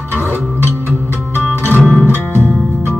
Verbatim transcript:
(no speech)